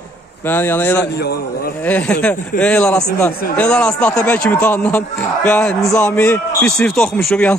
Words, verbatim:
Ben yəni el, el arasında el arasında Atabəy kimi tanınan və Nizami bir sinifdə oxumuşuq. Yəni